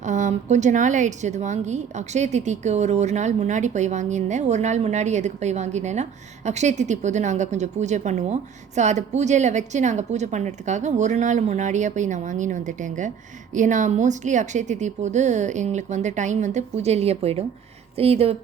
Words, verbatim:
கொஞ்ச நாள் ஆயிடுச்சு அது வாங்கி. அக்ஷய திதிக்கு ஒரு ஒரு நாள் முன்னாடி போய் வாங்கியிருந்தேன். ஒரு நாள் முன்னாடி எதுக்கு போய் வாங்கினேன்னா, அக்ஷய திதி போது நாங்கள் கொஞ்சம் பூஜை பண்ணுவோம். ஸோ அதை பூஜையில் வச்சு நாங்கள் பூஜை பண்ணுறதுக்காக ஒரு நாள் முன்னாடியே போய் நான் வாங்கின்னு வந்துட்டேங்க. ஏன்னா மோஸ்ட்லி அக்ஷய திதி போது எங்களுக்கு வந்து டைம் வந்து பூஜையிலேயே போயிடும். ஸோ இது